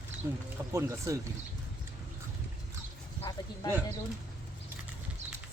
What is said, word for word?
กระปุ่นก็ซื้อกินพาไปกินบ้านยายดุล